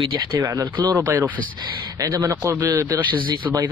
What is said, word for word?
يحتوي على الكلوروبيروفس. عندما نقول برش الزيت البيضاء